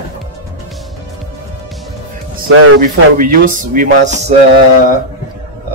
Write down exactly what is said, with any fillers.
So before we use, we must uh,